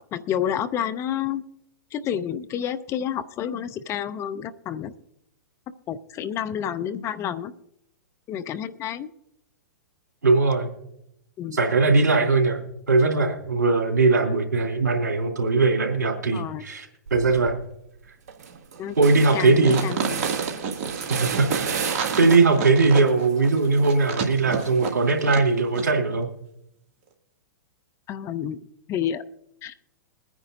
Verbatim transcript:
Mặc dù là offline nó cái tiền cái giá cái giá học phí của nó sẽ cao hơn gấp tầm gấp một phẩy năm lần đến hai lần á, nhưng mà cảm thấy đáng. Đúng rồi, ừ. Phải cái là đi lại thôi nhỉ, hơi vất vả, vừa đi làm buổi ngày ban ngày hôm tối về lại đi học thì ờ. hơi vất vả. Ôi đi học thế thì Thế đi học thế thì liệu ví dụ như hôm nào đi làm xong rồi có deadline thì liệu có chạy được không? À, thì